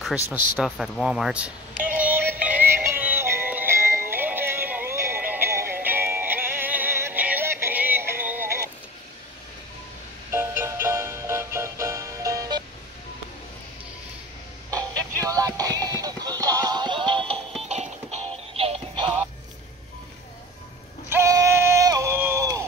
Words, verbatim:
Christmas stuff at Walmart.